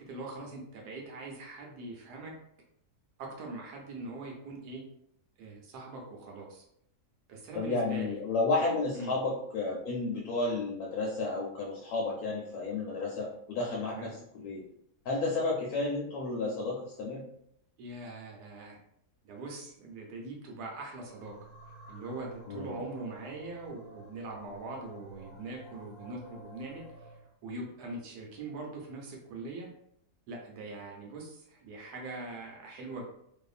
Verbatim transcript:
اللي هو خلاص أنت بقيت عايز حد يفهمك أكتر ما حد إن هو يكون إيه، آآ صاحبك وخلاص. بس أنا طب بالنسبة يعني لي لو واحد من إمم، أصحابك من بتوع المدرسة أو كانوا أصحابك يعني في أيام المدرسة ودخل معاك تمام. نفس الكلية، هل ده سبب كفاية إن أنتم الصداقة تستمر؟ ياه! ده بُص، ده ده دي بتبقى أحلى صداقة، اللي هو ده طول إمم. عمره معايا و وبنلعب مع بعض وبناكل وبنخرج وبنعمل، ويبقى متشاركين برضه في نفس الكلية، لأ ده يعني بُص، دي حاجة حلوة